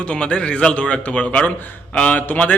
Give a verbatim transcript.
তোমাদের রেজাল্ট ধরে রাখতে পারো। কারণ তোমাদের